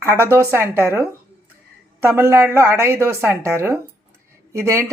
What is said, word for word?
అడదోస అంటారు, తమిళనాడులో అడై దోశ అంటారు. ఇదేంటి